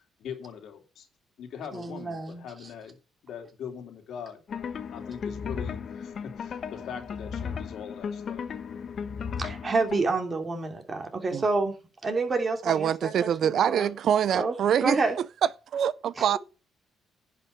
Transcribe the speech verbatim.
get one of those. You can have a woman, but having that that good woman of God, I think is really the factor that changes all of that stuff. Heavy on the woman of God. Okay, so anybody else? I want to say something. I didn't coin that phrase. Go ahead.